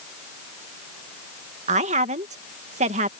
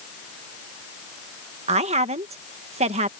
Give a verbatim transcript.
I haven't, said Happy.